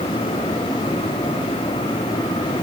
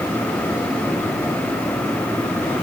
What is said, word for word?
(no speech)